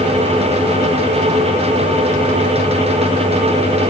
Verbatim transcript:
(no speech)